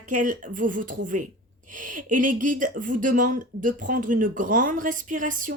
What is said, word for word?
laquelle vous vous trouvez. Et les guides vous demandent de prendre une grande respiration